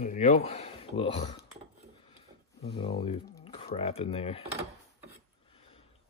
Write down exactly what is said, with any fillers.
There you go. Ugh. Look at all the crap in there.